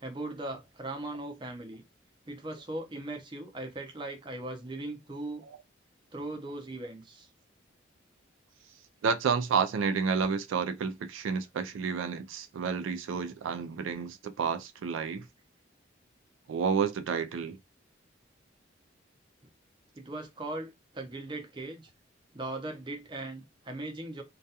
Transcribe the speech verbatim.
about the Ramanov family. It was so immersive, I felt like I was living through, through those events. That sounds fascinating. I love historical fiction, especially when it's well researched and brings the past to life. What was the title? It was called The Gilded Cage. The author did an amazing job